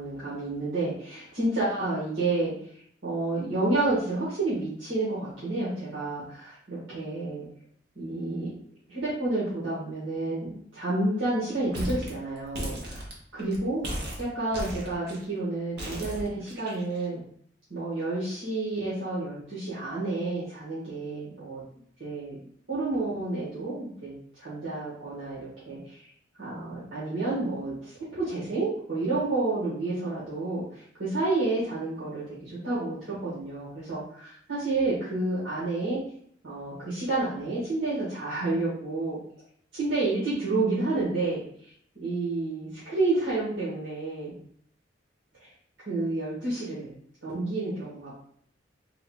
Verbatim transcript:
감이 있는데 진짜 이게 어 영향은 진짜 확실히 미치는 것 같긴 해요. 제가 이렇게 이 휴대폰을 보다 보면은 잠자는 시간이 늦어지잖아요. 그리고 약간 제가 듣기로는 잠자는 시간은 뭐 열 시에서 열두 시 안에 자는 게 뭐 이제 호르몬에도 이제 잠자거나 이렇게 아, 아니면 뭐 세포 재생 뭐 이런 거를 위해서라도 그 사이에 자는 거를 되게 좋다고 들었거든요. 그래서 사실 그 안에 어, 그 시간 안에 침대에서 자려고 침대에 일찍 들어오긴 하는데 이 스크린 사용 때문에 그 열두 시를 넘기는 경우가